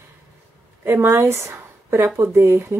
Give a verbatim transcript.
É mais para poder